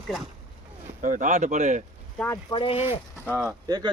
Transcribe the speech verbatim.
ग्राम હવે ટાઢ પડે ટાઢ પડે હે હા એક